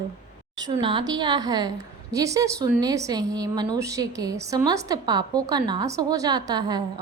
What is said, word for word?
सुना दिया है, जिसे सुनने से ही मनुष्य के समस्त पापों का नाश हो जाता है